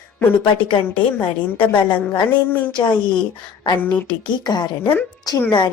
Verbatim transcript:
మునుపటి కంటే మరింత బలంగా నిర్మించాయి. అన్నిటికీ కారణం చిన్నారి